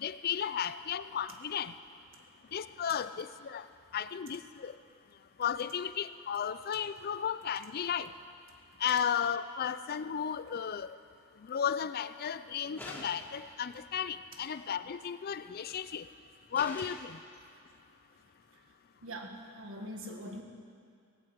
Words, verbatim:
they feel happy and confident. This, uh, this, uh, I think this uh, positivity also improve our family life. A person who uh, grows a mentor brings a better understanding and a balance into a relationship. What do you think? Yeah, uh, means what you